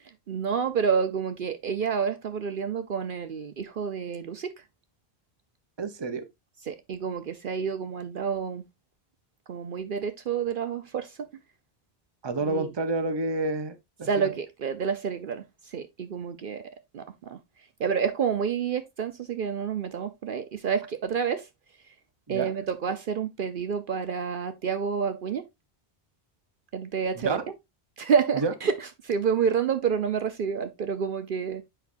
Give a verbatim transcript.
No, pero como que ella ahora está pololeando con el hijo de Lucic. ¿En serio? Sí, y como que se ha ido como al lado como muy derecho de la fuerza. A todo lo Y, contrario a lo que o sea, lo decían. que, de la serie, claro. Sí, y como que, no, no. Ya, pero es como muy extenso, así que no nos metamos por ahí. Y sabes que otra vez eh, ¿Ya? me tocó hacer un pedido para Tiago Acuña, el de ¿Ya? H B. ¿Ya? Sí, fue muy random, pero no me recibió igual. Pero como que.